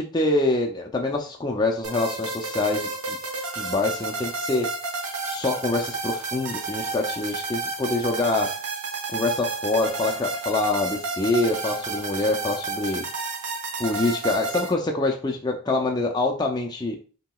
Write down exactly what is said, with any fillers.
ter também nossas conversas, relações sociais em bar, assim, não tem que ser só conversas profundas, significativas. A gente tem que poder jogar conversa fora, falar, falar besteira, falar sobre mulher, falar sobre política. Sabe quando você conversa de política de aquela maneira altamente